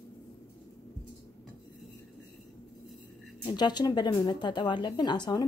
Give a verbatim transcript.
እጃችንን በደንብ መታጠብ አለብን አሳውንም